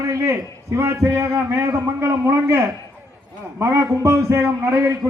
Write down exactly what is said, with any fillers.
சிவாச்சரியாக மேத மங்களம் முழங்க மகா கும்பாபிஷேகம் நடைபெறும்.